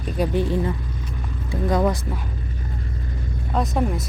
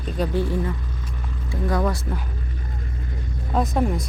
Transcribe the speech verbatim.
Kagabi ino. Ito yung gawas na. Asa naman